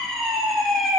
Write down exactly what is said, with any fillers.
(no speech)